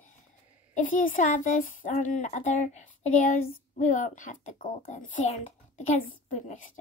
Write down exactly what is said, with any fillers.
If you saw this on other videos, we won't have the golden sand because we mixed it.